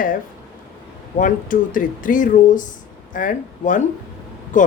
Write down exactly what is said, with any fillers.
have one, two, three, three rows and one